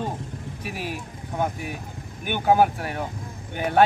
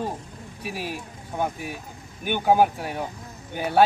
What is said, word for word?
sini sama si new kamar cerai